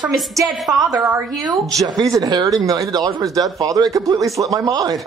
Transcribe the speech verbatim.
from his dead father, are you? Jeffy's inheriting millions of dollars from his dead father? It completely slipped my mind.